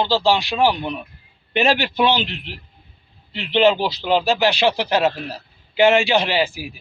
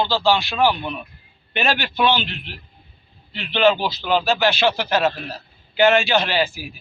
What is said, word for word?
Orada danışıram bunu. Belə bir plan düzdü, düzdülər, qoşdular da Bərşadlı tərəfindən. Qərargah rəisi idi.